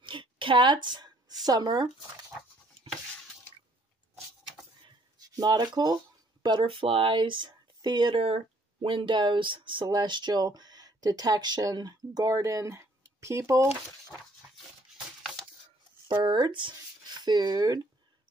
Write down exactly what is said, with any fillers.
Cats, summer. Nautical, butterflies, theater, windows, celestial, detection, garden, people. Birds, food,